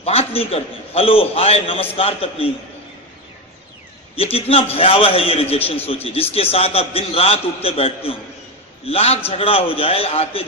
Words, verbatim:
बात नहीं करते, हेलो हाय नमस्कार तक नहीं होता। ये कितना भयावह है ये रिजेक्शन, सोचिए, जिसके साथ आप दिन रात उठते बैठते हो, लाख झगड़ा हो जाए, आते